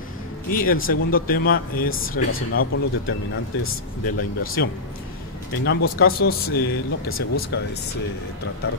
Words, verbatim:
Y el segundo tema es relacionado con los determinantes de la inversión. En ambos casos eh, lo que se busca es eh, tratar